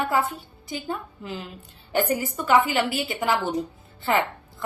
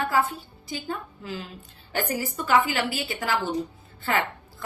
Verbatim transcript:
काफी ठीक ना। हम्म वैसे लिस्ट तो काफी लंबी है, कितना बोलूं। खैर